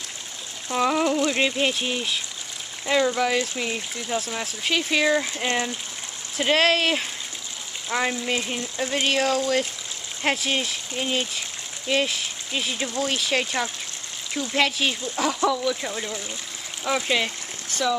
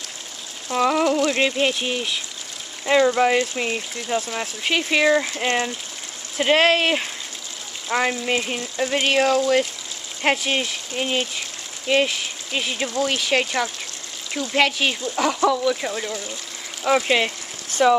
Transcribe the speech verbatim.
Oh, look at P H Es. Hey everybody, it's me, two thousand Master Chief here, and today I'm making a video with Patches in it. Yes, this is the voice I talked to Patches with. Oh, look how adorable. Okay, so